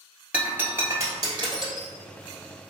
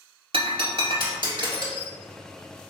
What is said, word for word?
(no speech)